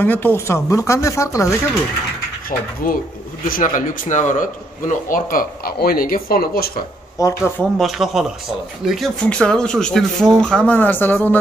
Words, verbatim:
to'qson. Buni qanday farq qiladi aka bu? Xo'p, bu xuddi shunaqa lyuks navorot. Buni orqa oynaga foni boshqa. Orqa fon boshqa xolos. Lekin funksiyalari o'sha telefon, hamma narsalar